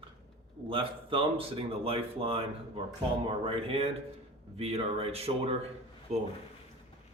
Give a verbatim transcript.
Left thumb sitting the lifeline of our palm, our right hand, V at our right shoulder, boom.